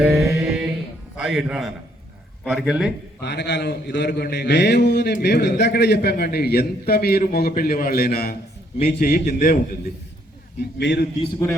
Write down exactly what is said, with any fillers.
సాయి ఎట్రానా వారికి వెళ్ళి పానకాలం ఇదివరకు మేము మేము ఇందాకడే చెప్పాం కండి, ఎంత మీరు మగపెళ్లి వాళ్ళైనా మీ చెయ్యి కిందే ఉంటుంది. మీరు తీసుకునే